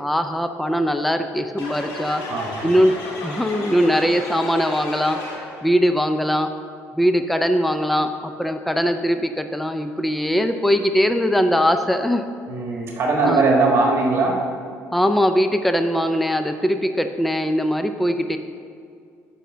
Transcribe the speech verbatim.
ஆஹா! பணம் நல்லா இருக்கே சம்பாரிச்சா. ஆமா. இன்னும் இன்னும் நெறைய சாமான வாங்கலாம். வீடு வாங்கலாம். வீடு கடன் வாங்கலாம். அப்புறம் கடன திருப்பி கட்டலாம். இப்படியே அது போய்க்கிட்டே இருந்தது அந்த ஆச. ம். கடன் அந்த ஆ. மாரி எதனா வாங்குனீங்களா? ஆமா. வீட்டு கடன் வாங்குனேன். அத திருப்பி கட்டுனேன். இந்த மாரி போய்க்கிட்டே